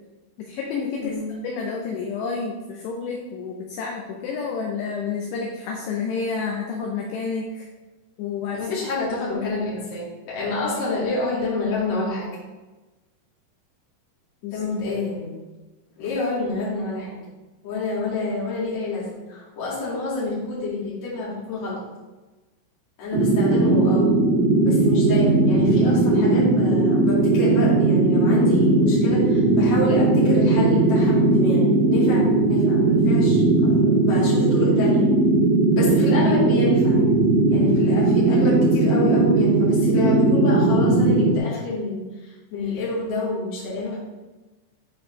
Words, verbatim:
بتحبي إنِّك أنتِ إمم. تستخدمي أدوات الAI في شغلِك وبتساعدِك وكده، والّا بالنسبة لِك حاسة إن هي هتاخد مكانِك ما وهتسيبِك فيش حاجة تاخد مكان الإنسان، لإن أصلًا الAI ده من غيرنا ولا حاجة. ده بالضبط. مبدئيًا، الAI من غيرنا ولا حاجة، ولا ولا ولا ليه أي لازمة، وأصلًا معظم الكود اللي بيكتبها بتكون غلط. أنا باستخدمه آه، بس مش دايمًا، يعني في أصلًا حاجات ب بابتكر ب يعني لو عندي مشكلة باحاول أبتكر الحل بتاعها من دماغي، نفع، نفع، ما نفعش خ باشوف طرق تانية، بس في الأغلب بينفع يعني، يعني في الأ في الأغلب كتير أوي، أوي بينفع، بس لمّا بيكون بقى خلاص أنا جِبت آخري من ال من الerror ده ومش لاقية له